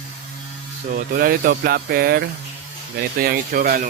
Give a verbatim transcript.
So tulad ito, flapper. Ganito yung itsura, no?